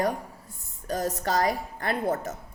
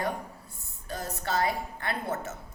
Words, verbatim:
uh, sky and water.